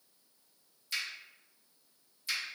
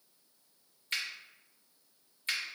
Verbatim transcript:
(no speech)